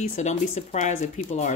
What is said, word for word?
So don't be surprised if people are